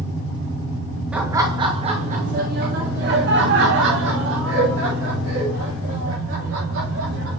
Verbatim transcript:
(no speech)